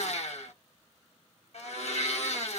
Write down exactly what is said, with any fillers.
(no speech)